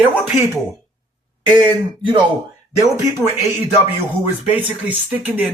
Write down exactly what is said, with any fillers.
there were people in, you know, there were people in A E W who was basically sticking their